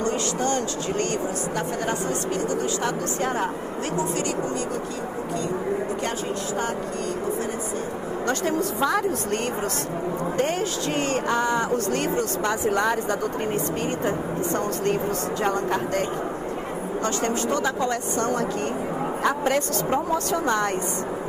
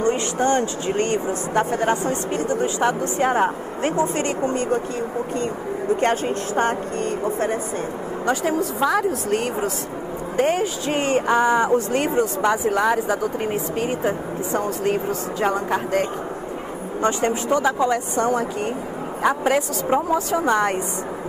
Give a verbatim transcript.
No estande de livros da Federação Espírita do Estado do Ceará. Vem conferir comigo aqui um pouquinho do que a gente está aqui oferecendo. Nós temos vários livros, desde a, os livros basilares da doutrina espírita, que são os livros de Allan Kardec. Nós temos toda a coleção aqui a preços promocionais.